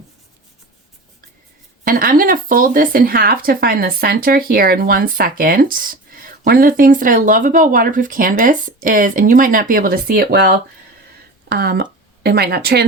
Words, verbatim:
And I'm going to fold this in half to find the center here in one second. One of the things that I love about waterproof canvas is, and you might not be able to see it well, um, it might not translate